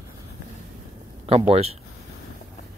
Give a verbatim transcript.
Come boys.